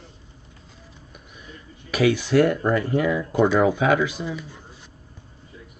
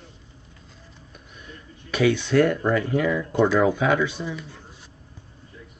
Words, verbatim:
Case hit right here, Cordero Patterson.